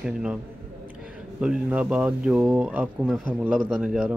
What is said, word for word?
जनाब तो जनाब आज जो आपको मैं फार्मूला बताने जा रहा